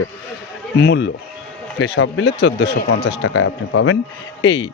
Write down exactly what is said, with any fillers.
মূল্য। এই সব মিলে চোদ্দোশো পঞ্চাশ টাকায় আপনি পাবেন এই